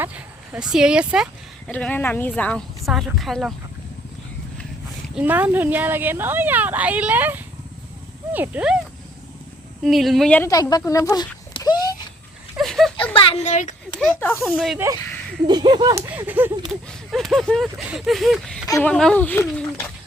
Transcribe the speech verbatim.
চিঞৰি আছে সেইটো কাৰণে নামি যাওঁ চাহটো খাই লওঁ ইমান ধুনীয়া লাগে ন ইয়াত আহিলে এইটো নীলমূৰীয়াতে তাইক বা কোনে ভাল বান্দৰ তই সুন্দৰী দে মন